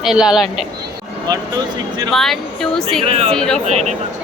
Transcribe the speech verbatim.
వెళ్ళాలంటే one two six zero one two six zero four